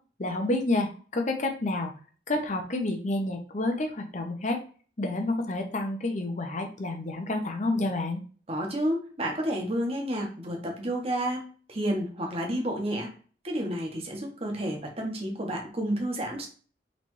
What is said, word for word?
Là không biết nha, có cái cách nào kết hợp cái việc nghe nhạc với các hoạt động khác để mà có thể tăng cái hiệu quả làm giảm căng thẳng không cho bạn? Có chứ, bạn có thể vừa nghe nhạc vừa tập yoga, thiền hoặc là đi bộ nhẹ. Cái điều này thì sẽ giúp cơ thể và tâm trí của bạn cùng thư giãn.